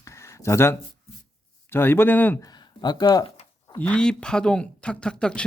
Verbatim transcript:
짜잔. 자, 이번에는 아까 이 파동 탁탁탁